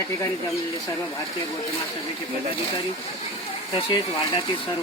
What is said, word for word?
या ठिकाणी जमलेले सर्व भारतीय बौद्ध महासभेचे पदाधिकारी तसेच वार्डातील सर्व